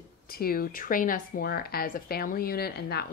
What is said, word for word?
to train us more as a family unit, and that